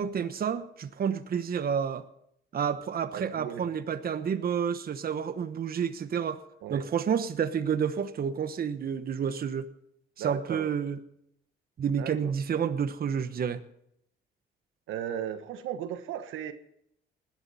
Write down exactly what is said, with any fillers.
t'aimes ça, tu prends du plaisir à, à, appre- À après, à jouer. apprendre les patterns des boss, savoir où bouger, et cetera. Donc Ouais. franchement, si t'as fait God of War, je te conseille de, de jouer à ce jeu. C'est un D'accord. peu des mécaniques D'accord. différentes d'autres jeux, je dirais. Euh, franchement, God of War, c'est